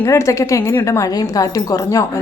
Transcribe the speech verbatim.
നിങ്ങളുടെ അടുത്തേക്കൊക്കെ എങ്ങനെയുണ്ട്? മഴയും കാറ്റും കുറഞ്ഞോ?